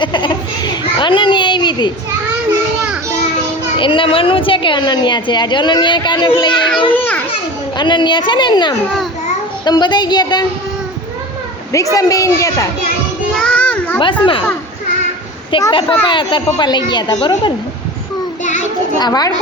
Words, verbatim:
અનન્યા આવી હતી. એનું નામ અનુ છે કે અનન્યા છે? આજે અનન્યા કાને લઈ આવ્યો. અનન્યા છે ને એનું નામ? તમે બધા ગયા હતા? રિક્ષામાં બેહીને ગયા હતા? બસમાં? તે તાર પપ્પા તાર પપ્પા લઈ ગયા હતા, બરોબર ને? આ વાળ